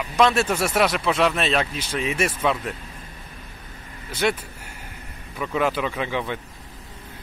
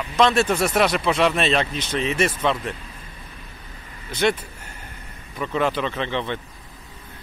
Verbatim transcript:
Bandy to ze straży pożarnej, jak niszczy jej dysk twardy. Żyd, prokurator okręgowy